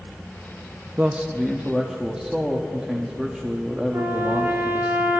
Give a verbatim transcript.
Thus, the intellectual soul contains virtually whatever belongs to the